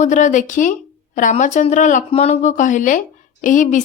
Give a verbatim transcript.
ସମୁଦ୍ର ଦେଖି ରାମଚନ୍ଦ୍ର ଲକ୍ଷ୍ମଣଙ୍କୁ କହିଲେ, ଏହି